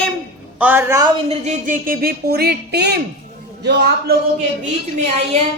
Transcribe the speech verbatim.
और राव इंद्रजीत जी की भी पूरी टीम जो आप लोगों के बीच में आई है।